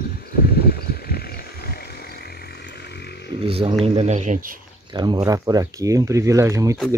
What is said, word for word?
Que visão linda, né, gente? Quero morar por aqui, um privilégio muito grande.